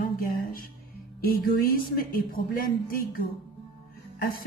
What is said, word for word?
langage, égoïsme et problèmes d'ego,